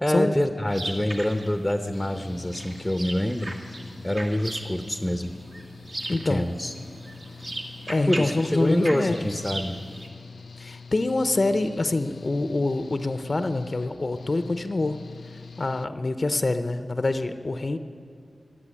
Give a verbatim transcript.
É São, verdade, lembrando das imagens assim que eu me lembro, eram livros curtos mesmo, então, pequenos. é, Por então isso que são, são chegou em livros doze, quem médios. sabe? Tem uma série, assim, o, o, o John Flanagan, que é o, o autor, e continuou a, meio que a série, né? Na verdade, o Ren,